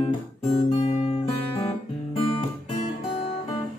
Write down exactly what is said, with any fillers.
(no speech)